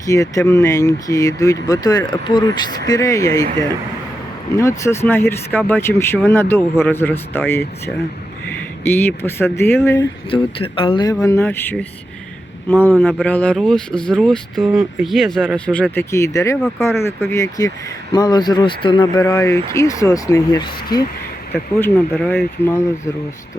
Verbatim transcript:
Такі темненькі йдуть, бо то поруч спірея йде. От сосна гірська, бачимо, що вона довго розростається. Її посадили тут, але вона щось мало набрала роз, зросту. Є зараз вже такі дерева карликові, які мало зросту набирають. І сосни гірські також набирають мало зросту.